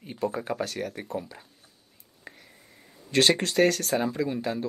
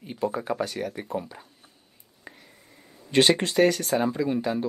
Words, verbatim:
y poca capacidad de compra. Yo sé que ustedes se estarán preguntando